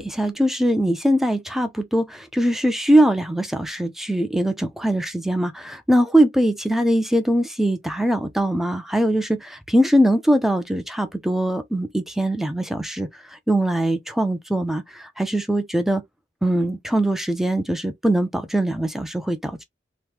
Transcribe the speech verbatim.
一下，就是你现在差不多就是是需要两个小时去一个整块的时间吗？那会被其他的一些东西打扰到吗？还有就是平时能做到就是差不多，嗯，一天两个小时用来创作吗？还是说觉得，嗯，创作时间就是不能保证两个小时会导致